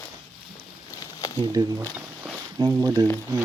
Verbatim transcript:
นี่ดึงวะนั่งมาดึง